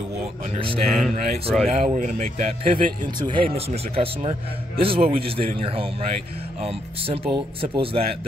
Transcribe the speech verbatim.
won't understand, mm-hmm. right? So right. now we're going to make that pivot into, hey, Mister Mister Customer, this is what we just did in your home, right? Um, simple, simple as that.